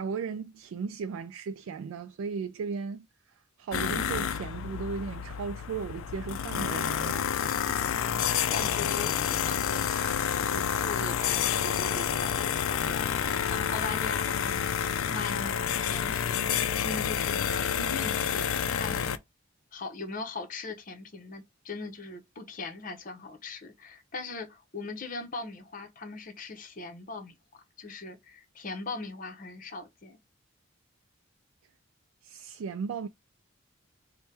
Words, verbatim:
法国人挺喜欢吃甜的，所以这边好多东西的甜度都有点超出了我的接受范围。但其实像澳大利亚卖的甜品，真的就是运气看好有没有好吃的甜品，那真的就是不甜才算好吃。但是我们这边爆米花，他们是吃咸爆米花，就是甜爆米花很少见。咸爆米